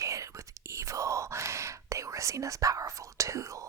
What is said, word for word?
associated with evil. They were seen as powerful tools